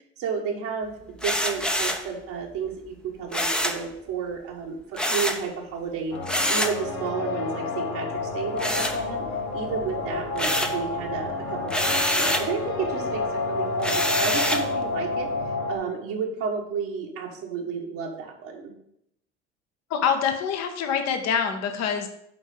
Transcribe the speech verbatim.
So they have different sorts of uh, things that you can celebrate for um, for any type of holiday. Even the smaller ones like Saint Patrick's Day, even with that one, we had a, a couple of things. And I think it just makes it really fun. I don't think if you like it, um, you would probably absolutely love that one. I'll definitely have to write that down because